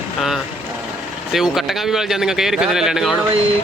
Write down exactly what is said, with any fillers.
ਹਾਂ ਤੇ ਉਹ ਕੱਟੀਆਂ ਵੀ ਮਿਲ ਜਾਂਦੀਆਂ ਕਈ ਵਾਰ ਕਿਸੇ ਨੇ ਲੈਣੀਆਂ ਹੋਣ